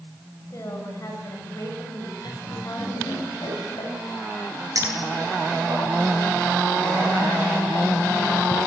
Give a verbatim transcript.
Still, we have graduation weeks starting next Thursday.